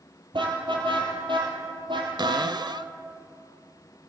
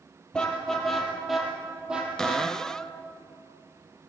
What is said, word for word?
(no speech)